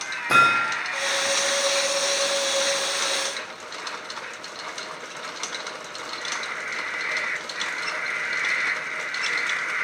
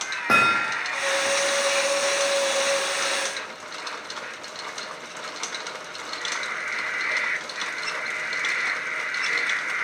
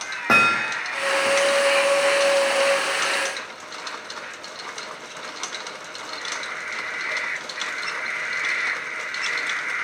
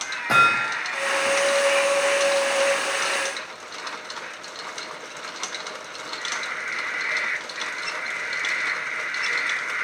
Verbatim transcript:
(no speech)